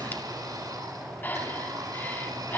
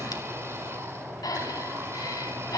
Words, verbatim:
(no speech)